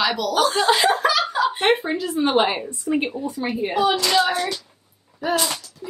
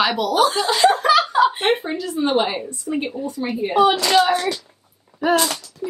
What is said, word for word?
eyeball. My fringe is in the way. It's gonna get all through my hair. Oh no! Ugh.